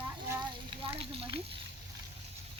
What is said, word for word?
వాడద్దు మరి